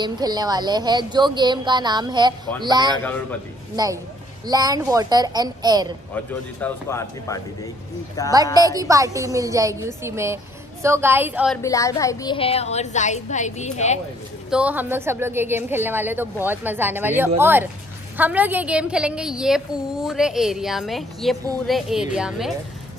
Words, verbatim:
Game खेलने वाले हैं जो गेम का नाम है लैंड नहीं लैंड वाटर एंड एयर, और जो जीता उसको आती पार्टी देगी, बर्थडे की पार्टी मिल जाएगी उसी में। सो so गाइज, और बिलाल भाई भी है और जाहिद भाई भी है, तो हम लोग सब लोग ये गेम खेलने वाले, तो बहुत मजा आने वाली है। और हम लोग ये गेम खेलेंगे ये पूरे एरिया में, ये पूरे एरिया में।